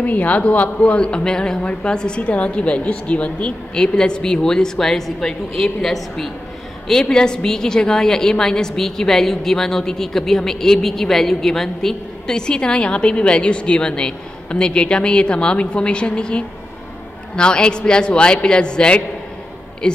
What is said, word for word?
हमें याद हो आपको, हमें हमारे पास इसी तरह की वैल्यूज़ गिवन थी, ए plus B whole square is equal to A plus B. A plus B की जगह या ए माइनस बी की वैल्यू गिवन होती थी, कभी हमें ए बी की वैल्यू गिवन थी। तो इसी तरह यहाँ पे भी वैल्यूज़ गिवन है, हमने डेटा में ये तमाम इन्फॉर्मेशन लिखी। Now x plus Y plus Z